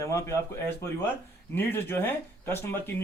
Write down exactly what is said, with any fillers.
वहां पे आपको एज पर योर नीड्स जो है कस्टमर की